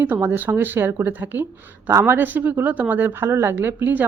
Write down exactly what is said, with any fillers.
তোমাদের সঙ্গে শেয়ার করে থাকি। তো আমার রেসিপিগুলো তোমাদের ভালো লাগলে প্লিজ